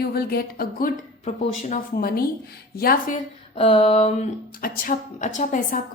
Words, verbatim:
you will get a good proportion of money या फिर uh, अच्छा अच्छा पैसा